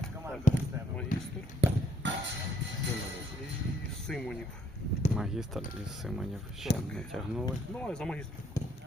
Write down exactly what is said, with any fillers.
Магістр і Симонів. Магістр і Симонів ще не тягнули. Ну, але за магістр.